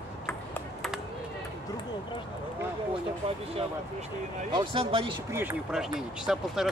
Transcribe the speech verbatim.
Другое упражнение. А, понял. Александр Борисович, прежние упражнения. Часа полтора